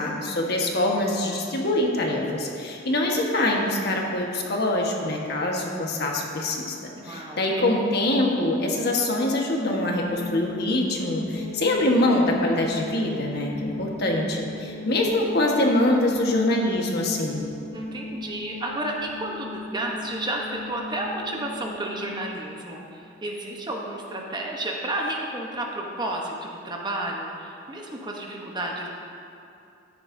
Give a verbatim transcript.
conversar sobre as formas de distribuir tarefas e não hesitar em buscar apoio psicológico, né, caso o cansaço persista. Daí, com o tempo, essas ações ajudam a reconstruir o ritmo, sem abrir mão da qualidade de vida, né, que é importante, mesmo com as demandas do jornalismo, assim. Entendi. Agora, e quando o desgaste já afetou até a motivação pelo jornalismo? Existe alguma estratégia para reencontrar propósito no trabalho, mesmo com as dificuldades?